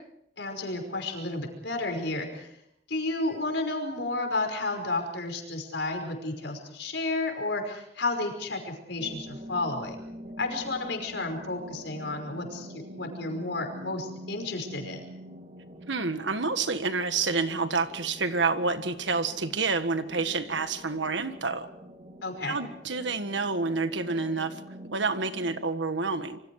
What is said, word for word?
answer your question a little bit better here. Do you want to know more about how doctors decide what details to share or how they check if patients are following? I just want to make sure I'm focusing on what's your, what you're more most interested in. Hmm, I'm mostly interested in how doctors figure out what details to give when a patient asks for more info. How Okay. do they know when they're given enough without making it overwhelming?